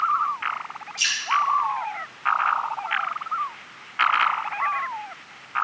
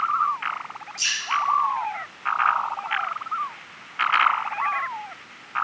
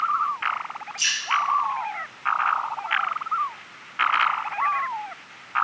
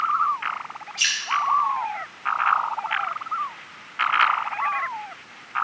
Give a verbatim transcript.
(no speech)